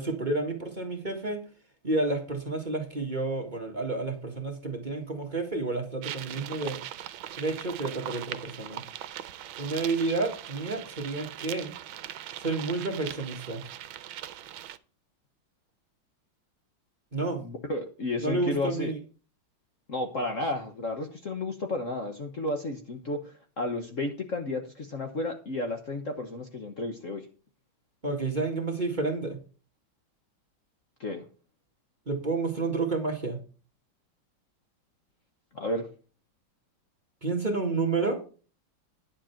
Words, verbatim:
superior a mí por ser mi jefe y a las personas a las que yo, bueno, a, lo- a las personas que me tienen como jefe, igual las trato con el mismo de hecho que trataría a otra persona. Una debilidad mía sería que soy muy perfeccionista. No, Bueno, ¿y no eso le en qué lo gustó hace? mi... No, para nada. La verdad es que usted no me gusta para nada. Eso en qué lo hace distinto a los veinte candidatos que están afuera y a las treinta personas que yo entrevisté hoy. Ok, ¿saben qué me hace diferente? ¿Qué? Le puedo mostrar un truco de magia. A ver, Piensa en un número